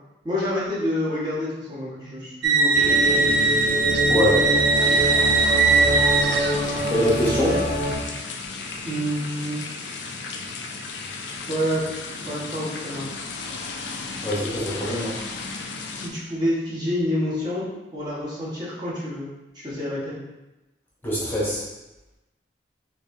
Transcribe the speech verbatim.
Moi, j'ai arrêté de regarder tout ça, donc je suis plus joueur. Ouais. Et la question mmh. Ouais, ouais, pas ouais, c'est pas problème. Si tu pouvais figer une émotion pour la ressentir quand tu veux, tu choisirais laquelle? Le stress.